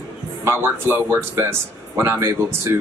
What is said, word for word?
My workflow works best when I'm able to